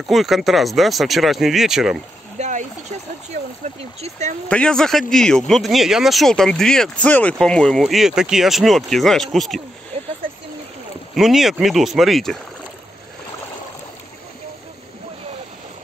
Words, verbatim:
Какой контраст, да, со вчерашним вечером? Да, и сейчас вообще, вон, смотри, чистое море. Да я заходил. Ну, не, я нашел там две целых, по-моему, и такие ошметки, знаешь, куски. Это совсем не то. Ну нет, медуз, смотрите.